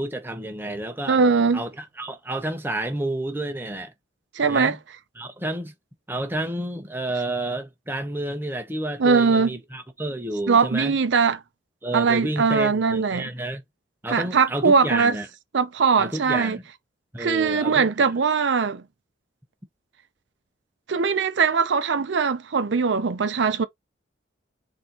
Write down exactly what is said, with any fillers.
รู้จะทำยังไง แล้วก็เเอา ออ ทั้ง เอา เอาทั้งสายมูด้วยเนี่ยแหละ นใช่ไหม? ะ เอาทั้ง เอาทั้ง เอ่อ การเมืองนี่แหละ ที่ว่าเตัวเองยังออ มี เพาว์เออร์ อยู่ ล็อใชบ่บไหีม? ้ จะ เออ อะไร ไปวิ่เงออ เต้น นอั่นแหลยะ ่างเงี้ยนะ เอาหาทั้ง พรรคเอาทุกอย่พวกมา างอะ ซัปพอเอร์ต ใชทุก่ อย่าง เออ คือเอาเหมทืุอกอยนก่าับง ว่า คือไม่แน่ใจว่าเขาทำเพื่อผลประโยชน์ของประชาชน